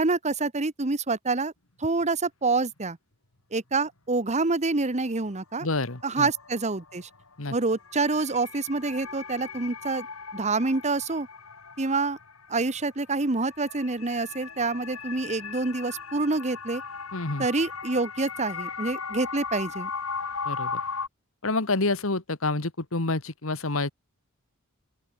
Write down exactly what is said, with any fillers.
ना कसा तरी तुम्ही स्वतःला थोडासा पॉज द्या. एका ओघामध्ये निर्णय घेऊ नका. बरं. हं. हाच त्याचा उद्देश. मग नक्की. रोजच्या रोज ऑफिसमध्ये घेतो त्याला तुमचा दहा मिनिटं असो किंवा आयुष्यातले काही महत्त्वाचे निर्णय असेल त्यामध्ये तुम्ही एक दोन दिवस पूर्ण घेतले, हं, हं. तरी योग्यच आहे. म्हणजे घेतले पाहिजे. बरोबर. पण मग कधी असं होतं का म्हणजे कुटुंबाची किंवा समाजाची